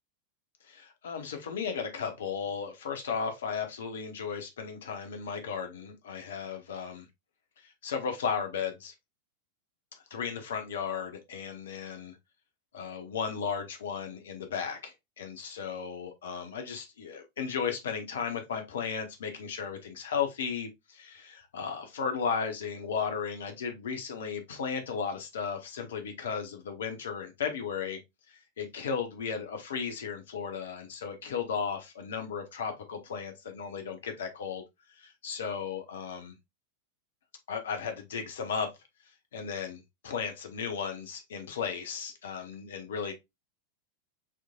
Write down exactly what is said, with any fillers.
Um, so for me, I got a couple. First off, I absolutely enjoy spending time in my garden. I have um, several flower beds, three in the front yard, and then uh, one large one in the back. And so um, I just yeah, enjoy spending time with my plants, making sure everything's healthy, uh, fertilizing, watering. I did recently plant a lot of stuff simply because of the winter in February. It killed, we had a freeze here in Florida, and so it killed off a number of tropical plants that normally don't get that cold. So um, I, I've had to dig some up and then plant some new ones in place, um, and really